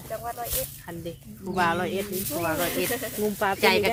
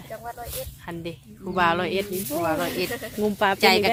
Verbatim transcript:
จังหวัดร้อยเอ็ดหันเด็กครูบาร้อยเอ็ดนี่ครูบาร้อยเอ็ดงุมปลาใจกัน